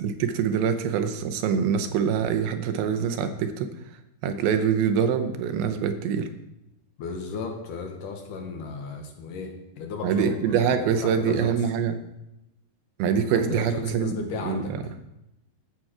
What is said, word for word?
التيك توك دلوقتي خلاص اصلا الناس كلها، اي حد فتح بيزنس على التيك توك هتلاقي الفيديو ضرب، الناس بقت تجيله. بالظبط. انت اصلا آه، اسمه ايه يا دوبك ما دي تقعد دي حاجة كويسة، تدفع دي فلوس أهم بس. حاجة. ما دي كويس، دي حاجة دلوقتي كويسة الناس جدا. بتبيع عندك.